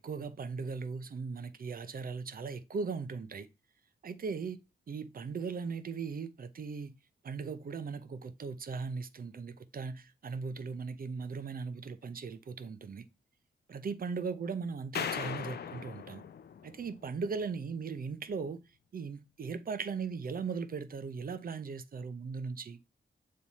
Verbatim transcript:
ఎక్కువగా పండుగలు సం మనకి ఆచారాలు చాలా ఎక్కువగా ఉంటూ ఉంటాయి. అయితే ఈ పండుగలనేటివి ప్రతి పండుగ కూడా మనకొక కొత్త ఉత్సాహాన్ని ఇస్తుంటుంది. కొత్త అనుభూతులు మనకి మధురమైన అనుభూతులు పంచి వెళ్ళిపోతూ ఉంటుంది. ప్రతి పండుగ కూడా మనం అంతే ఉత్సాహంగా జరుపుకుంటూ ఉంటాం. అయితే ఈ పండుగలని మీరు ఇంట్లో ఈ ఏర్పాట్లనేవి ఎలా మొదలుపెడతారు? ఎలా ప్లాన్ జేస్తారు ముందు నుంచి?